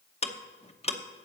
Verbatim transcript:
(no speech)